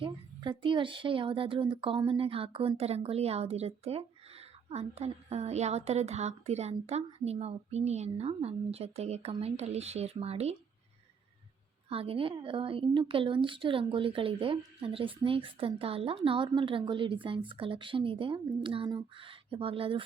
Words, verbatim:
ಪ್ರತಿ ವರ್ಷ ಯಾವುದಾದ್ರೂ ಒಂದು ಕಾಮನ್ನಾಗಿ ಹಾಕುವಂಥ ರಂಗೋಲಿ ಯಾವುದಿರುತ್ತೆ ಅಂತ ಯಾವ ಥರದ್ದು ಹಾಕ್ತೀರಾ ಅಂತ ನಿಮ್ಮ ಒಪಿನಿಯನ್ನ ನನ್ನ ಜೊತೆಗೆ ಕಮೆಂಟಲ್ಲಿ ಶೇರ್ ಮಾಡಿ. ಹಾಗೆಯೇ ಇನ್ನೂ ಕೆಲವೊಂದಿಷ್ಟು ರಂಗೋಲಿಗಳಿದೆ, ಅಂದರೆ ಸ್ನೇಕ್ಸ್ ಅಂತ ಅಲ್ಲ, ನಾರ್ಮಲ್ ರಂಗೋಲಿ ಡಿಸೈನ್ಸ್ ಕಲೆಕ್ಷನ್ ಇದೆ. ನಾನು ಯಾವಾಗಲಾದರೂ